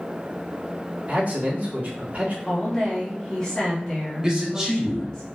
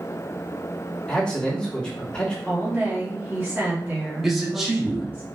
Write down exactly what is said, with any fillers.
Accidents which perpetuate all day he sat there. Is it cheating?